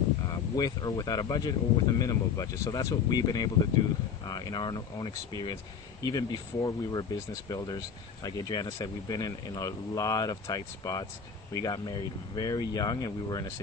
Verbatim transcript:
uh, with or without a budget or with a minimal budget. So that's what we've been able to do uh, in our own experience. Even before we were business builders, like Adriana said, we've been in, in a lot of tight spots. We got married very young, and we were in a